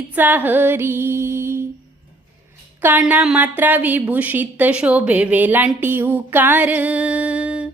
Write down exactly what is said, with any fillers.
हरी। काना मात्रा विभूषित शोभे वेलांटी उकार,